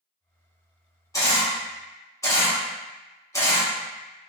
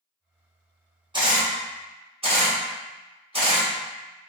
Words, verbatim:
(no speech)